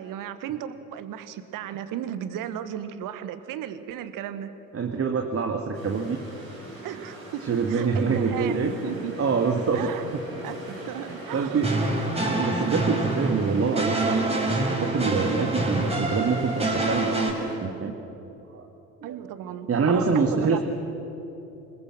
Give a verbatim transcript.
يا جماعه فين طبق المحشي بتاعنا؟ فين البيتزا اللارج ليك لوحدك؟ فين ال... فين الكلام ده؟ انت كده بقى تطلع على القصر الكبابجي تشوف الدنيا هناك بتقول ايه. اه بالظبط. فانت بس بجد بتفهم والله والله ممكن ممكن ايوه طبعا. يعني انا مثلا مستحيل